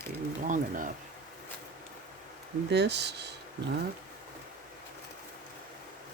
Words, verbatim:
long enough. This, not